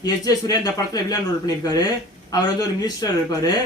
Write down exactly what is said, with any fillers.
S J Surya இந்த படத்துல villain role பண்ணிருக்காரு. அவர் வந்து ஒரு மினிஸ்டர் இருப்பாரு.